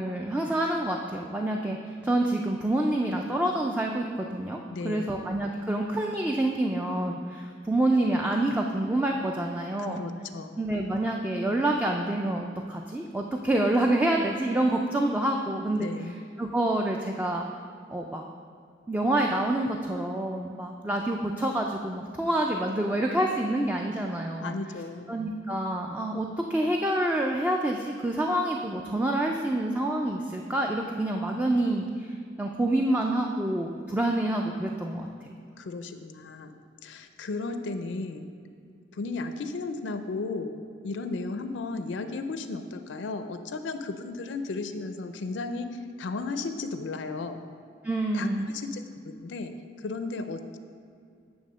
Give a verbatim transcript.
항상 하는 것 같아요. 만약에 전 지금 부모님이랑 떨어져서 살고 있거든요. 그래서 네. 만약에 그런 큰일이 생기면 부모님의 안위가 궁금할 거잖아요. 그렇죠. 근데 만약에 연락이 안 되면 어떡하지? 어떻게 연락을 해야 되지? 이런 걱정도 하고 네. 근데 그거를 제가 어 막 영화에 나오는 것처럼 막 라디오 고쳐 가지고 막 통화하게 만들고 막 이렇게 할 수 있는 게 아니잖아요. 아니죠. 그러니까 '아 어떻게 해결을 해야 되지? 그 상황이 또 뭐 전화를 할 수 있는 상황이 있을까?' 이렇게 그냥 막연히 그냥 고민만 하고 불안해하고 그랬던 것 같아요. 그러시구나. 그럴 때는 본인이 아끼시는 분하고 이런 내용 한번 이야기해 보시면 어떨까요? 어쩌면 그분들은 들으시면서 굉장히 당황하실지도 몰라요. 음. 당황하실지도 모르는데 그런데 어